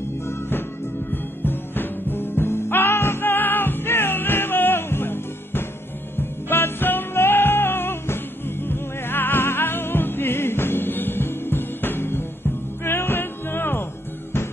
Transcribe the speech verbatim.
(no speech)